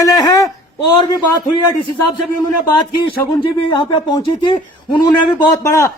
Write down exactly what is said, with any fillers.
है। और भी बात हुई है, डीसी साहब से भी उन्होंने बात की, शगुन जी भी यहाँ पे पहुंची थी, उन्होंने भी बहुत बड़ा